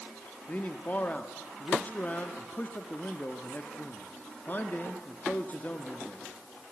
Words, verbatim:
Leaning far out, he reached around and pushed up the window of the next room, climbed in, and closed his own window.